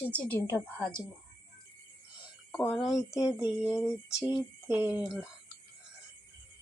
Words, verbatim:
দিচ্ছি ডিমটা ভাজবো। কড়াইতে দিয়ে দিচ্ছি তেল,